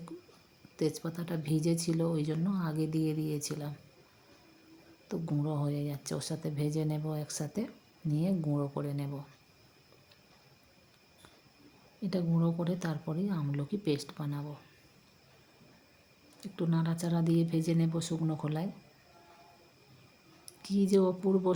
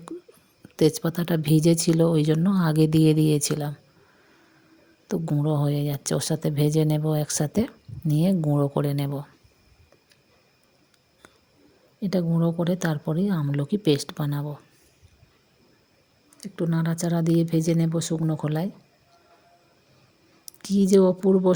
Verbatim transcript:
তেজপাতাটা ভিজে ছিল ওই জন্য আগে দিয়ে দিয়েছিলাম, তো গুঁড়ো হয়ে যাচ্ছে। ওর সাথে ভেজে নেব, একসাথে নিয়ে গুঁড়ো করে নেব। এটা গুঁড়ো করে তারপরে আমলকি পেস্ট বানাবো। একটু নাড়াচাড়া দিয়ে ভেজে নেব শুকনো খোলায়। কী যে অপূর্ব